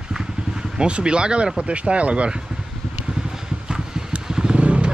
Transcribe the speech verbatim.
Vamos subir lá, galera, pra testar ela agora.